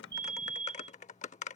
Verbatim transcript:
(no speech)